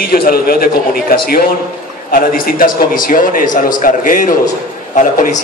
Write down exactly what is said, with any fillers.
a los medios de comunicación, a las distintas comisiones, a los cargueros, a la policía.